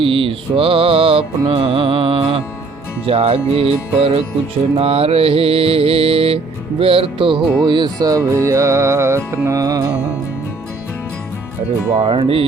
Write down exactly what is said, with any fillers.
स्वप्न जागे पर कुछ ना रहे, व्यर्थ होए सब यत्न। अरे वाणी